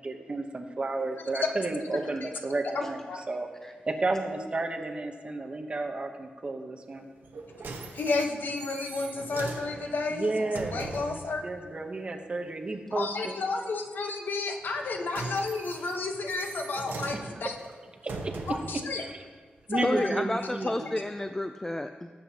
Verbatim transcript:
get him some flowers, but I couldn't open the correct one. So if y'all want to start it and then send the link out, I can close this one. P H D really went to surgery today? Yeah. Weight loss surgery? Yes, girl. He had surgery. He posted. I didn't know he was really big. I did not know he was really serious about like that. Oh, shit. I'm about to post it in the group chat.